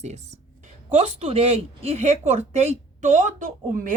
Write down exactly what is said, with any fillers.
Costurei e recortei todo o meu